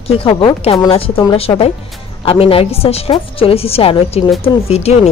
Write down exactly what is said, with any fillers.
কি খবর, কেমন আছো তোমরা সবাই? আমি নার্গিস আশরাফ চলে এসেছি আরো একটি নতুন ভিডিও নিয়ে।